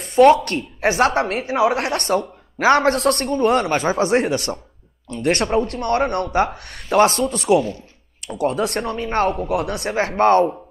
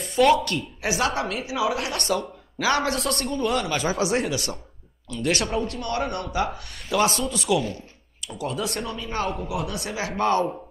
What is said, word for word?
foque exatamente na hora da redação. Ah, mas eu sou segundo ano, mas vai fazer redação. Não deixa para a última hora não, tá? Então, assuntos como concordância nominal, concordância verbal,